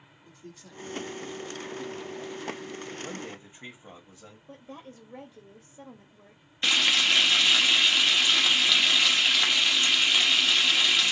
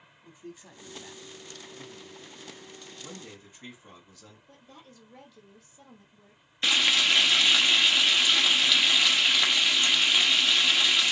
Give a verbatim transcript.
What tree excited you? One day the tree frog was un- But that is regular settlement work.